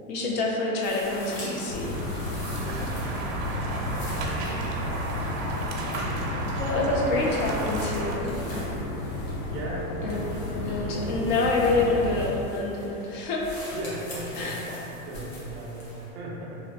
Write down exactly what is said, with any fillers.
You should definitely try to come to D C. Well, it was great talking to you. Yeah. And, and now I really want to go to London.